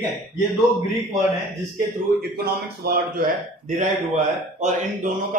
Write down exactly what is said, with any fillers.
ठीक है। ये दो ग्रीक वर्ड हैं जिसके थ्रू इकोनॉमिक्स वर्ड जो है डिराइव हुआ है और इन दोनों का